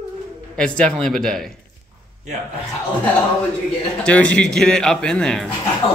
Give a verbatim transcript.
It's definitely a bidet. Yeah. How, how would you get it? Dude, you'd get it up in there. How?